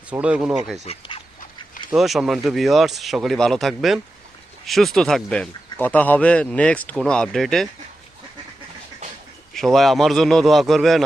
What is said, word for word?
ছোটো এগুলোও খাইছে। তো সম্মানিত ভিউয়ার্স, সকলেই ভালো থাকবেন, সুস্থ থাকবেন। কথা হবে নেক্সট কোনো আপডেটে। সবাই আমার জন্য দোয়া করবেন।